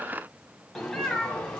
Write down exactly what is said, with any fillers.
(no speech)